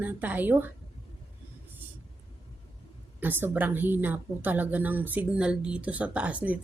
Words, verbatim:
na tayo. Sobrang hina po talaga ng signal dito sa taas nito.